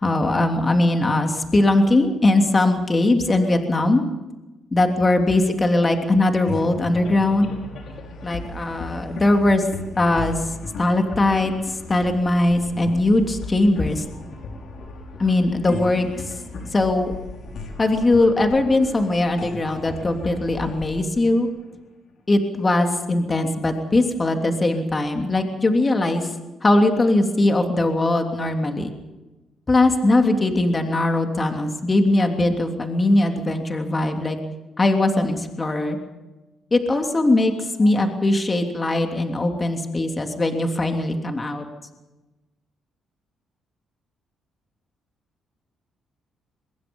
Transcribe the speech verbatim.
uh, um, I mean, uh, spelunking in some caves in Vietnam that were basically like another world underground. Like uh, there were uh, stalactites, stalagmites, and huge chambers. I mean, the works. So, have you ever been somewhere underground that completely amazed you? It was intense but peaceful at the same time. Like you realize how little you see of the world normally. Plus, navigating the narrow tunnels gave me a bit of a mini adventure vibe, like I was an explorer. It also makes me appreciate light and open spaces when you finally come out.